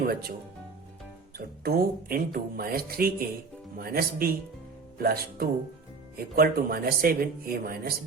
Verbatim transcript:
बच्चों, so two into minus three A minus B plus two equal to minus seven A minus